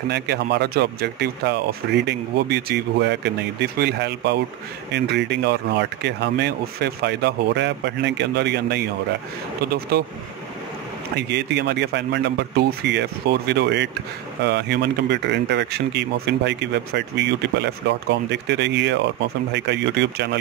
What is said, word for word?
देखना है कि हमारा जो ऑब्जेक्टिव था ऑफ रीडिंग वो भी अचीव हुआ है कि नहीं। This will help out in reading और नॉट, कि हमें उससे फ़ायदा हो रहा है पढ़ने के अंदर या नहीं हो रहा है। तो दोस्तों ये थी हमारी assignment number two C F four zero eight human computer interaction की। मोहसिन भाई की website we you triple F dot com देखते रहिए और मोहसिन भाई का यूट्यूब चैनल